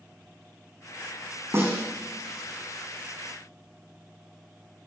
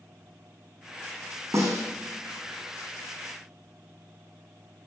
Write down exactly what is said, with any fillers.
(no speech)